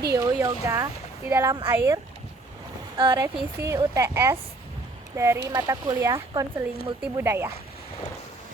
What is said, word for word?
Video yoga di dalam air, uh, revisi U T S dari mata kuliah konseling multibudaya.